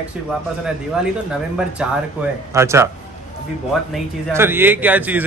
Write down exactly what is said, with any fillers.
वापस होना है। दिवाली तो नवंबर चार को है। अच्छा, अभी बहुत नई चीजें। सर ये क्या चीज है?